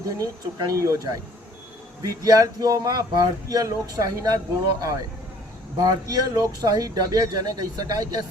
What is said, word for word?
ની ચૂંટણી યોજાઈ। વિદ્યાર્થીઓમાં ભારતીય લોકશાહીના ગુણો આવે। ભારતીય લોકશાહી ઢબે જેને કહી શકાય કે